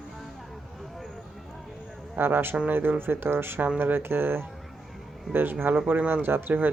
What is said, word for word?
আর আসন্ন ঈদ উল ফিতর সামনে রেখে বেশ ভালো পরিমাণ যাত্রী হয়ে